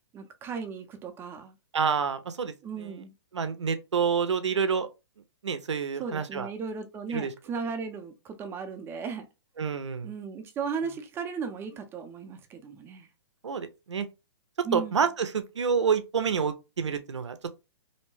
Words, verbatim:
なんか買いに行くとか。ああ、ま、そうですよね。うん。ま、ネット上で色々、ね、そういうそうですね、話は色々と聞くでね、しょうし。繋がれることもあるんで、うんうん。うん、一度お話聞かれるのもいいかと思いますけどもね。そうですね。ちょっとまうん。ず副業を一歩目に置いてみるっていうのがちょ